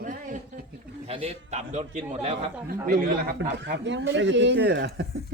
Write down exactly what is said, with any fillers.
แถวนี้ตับโดนกินหมดแล้วครับไม่เหลือแล้วครับตับครับยังไม่ได้กิน